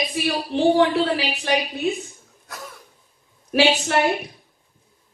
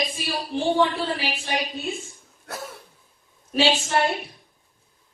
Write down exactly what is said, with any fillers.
I see you. Move on to the next slide, please. Next slide.